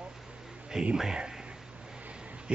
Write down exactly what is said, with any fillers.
Amen.